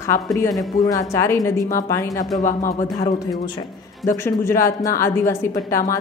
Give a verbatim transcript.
ખાપરી અને પૂર્ણા ચારેય નદીમાં પાણીના પ્રવાહમાં વધારો થયો છે. દક્ષિણ ગુજરાતના આદિવાસી પટ્ટામાં